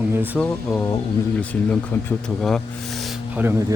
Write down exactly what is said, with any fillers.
해서 어, 움직일 수 있는 컴퓨터가 활용이 되어